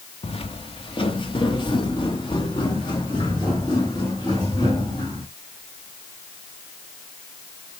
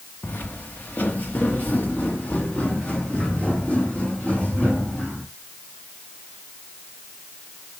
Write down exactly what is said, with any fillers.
(no speech)